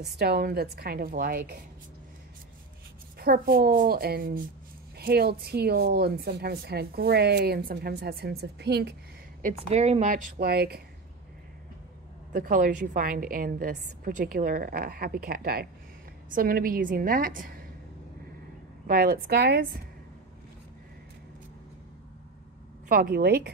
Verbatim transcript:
a stone that's kind of like purple and pale teal and sometimes kind of gray and sometimes has hints of pink. It's very much like the colors you find in this particular uh, Happy Cat die. So I'm going to be using that, Violet Skies, Foggy Lake,